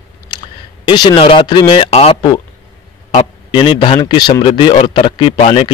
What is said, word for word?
इस नवरात्रि में आप, आप यानी धन की समृद्धि और तरक्की पाने के